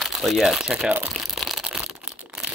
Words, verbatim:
But yeah, check out